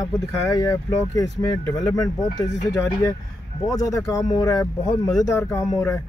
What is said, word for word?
आपको दिखाया गया है फ्लॉ के इसमें डेवलपमेंट बहुत तेज़ी से जारी है, बहुत ज़्यादा काम हो रहा है, बहुत मज़ेदार काम हो रहा है।